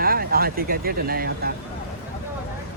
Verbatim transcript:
हा ठीक आहे ते नाही होता